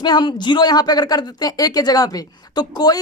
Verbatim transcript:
में हम जीरो यहाँ पे अगर कर देते हैं ए के जगह पे, तो कोई